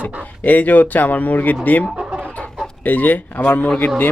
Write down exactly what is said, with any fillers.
এই যে হচ্ছে আমার মুরগির ডিম, এই যে আমার মুরগির ডিম।